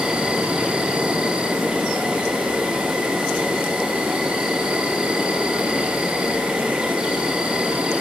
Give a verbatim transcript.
(no speech)